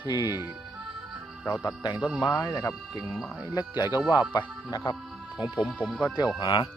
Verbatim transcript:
ที่เราตัดแต่งต้นไม้นะครับกิ่งไม้เล็กใหญ่ก็ว่าไปนะครับของผมผมก็เที่ยวหา